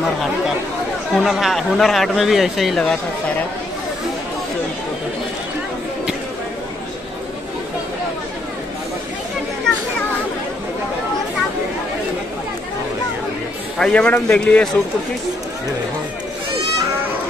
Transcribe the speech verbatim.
हुनर हाट का हुनर हाट हुनर हाट में भी ऐसे ही लगा था सारा। आइए मैडम देख लीजिए सूट कुर्ती।